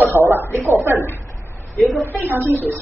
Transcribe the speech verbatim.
过头了，你过分了。有一个非常清楚。